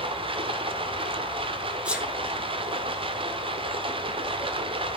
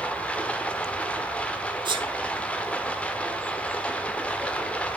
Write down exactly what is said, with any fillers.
(no speech)